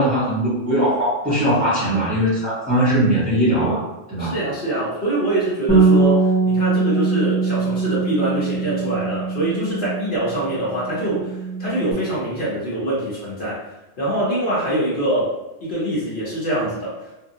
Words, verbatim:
的话，可能都不要花不需要花钱吧，因为它当然是免费医疗嘛，对吧？是呀，是呀，所以我也是觉得说，你看这个就是小城市的弊端就显现出来了，所以就是在医疗上面的话，它就它就有非常明显的这个问题存在。然后另外还有一个一个例子也是这样子的，